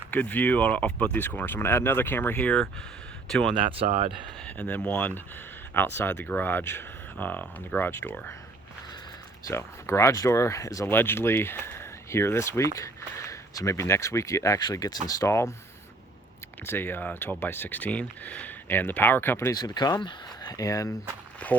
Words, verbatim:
good view off both these corners. So I'm gonna add another camera here, two on that side, and then one outside the garage, uh, on the garage door. So garage door is allegedly here this week. So maybe next week it actually gets installed. It's a uh, twelve by sixteen, and the power company is gonna come and pull